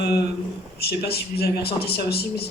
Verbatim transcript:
Euh, je sais pas si vous avez ressenti ça aussi, mais